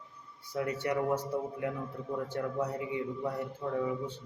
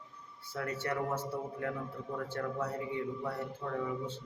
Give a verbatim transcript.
साडेचार वाजता उठल्यानंतर गुराचारा बाहेर गेलो. बाहेर थोड्या वेळ बसलो.